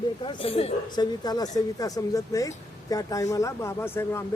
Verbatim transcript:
सविताला सविता समजत नाही, त्या टायमाला बाबासाहेब आंबेडकर